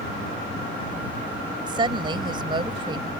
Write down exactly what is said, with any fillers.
Suddenly, his mode of treatment